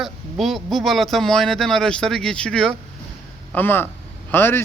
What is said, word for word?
Bu, bu balata muayeneden araçları geçiriyor. Ama harici